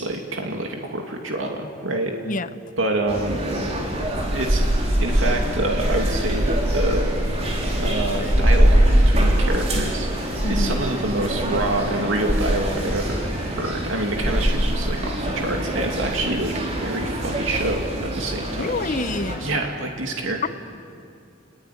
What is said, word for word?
like kind of like a corporate drama, right? Yeah. But um, it's in fact uh, I would say that the uh, dialogue between the characters is some of the most raw and real dialogue I've ever heard. I mean, the chemistry is just like off the charts, and it's actually like a very funny show at the same time. Really? Yeah, like these characters.